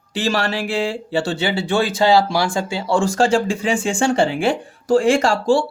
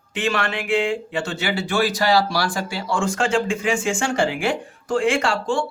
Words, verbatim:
T मानेंगे या तो जेड, जो इच्छा है आप मान सकते हैं। और उसका जब डिफ्रेंसिएशन करेंगे तो एक आपको